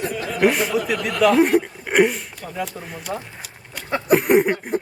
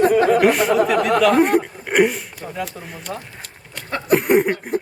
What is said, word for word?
Бути біда. Для тормоза.